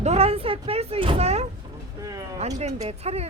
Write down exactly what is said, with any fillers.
노란색 뺄 수 있어요? 안 된대. 차례